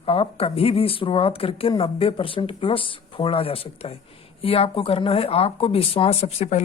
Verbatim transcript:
आप कभी भी शुरुआत करके नब्बे परसेंट प्लस फोड़ा जा सकता है। ये आपको करना है। आपको विश्वास सबसे पहले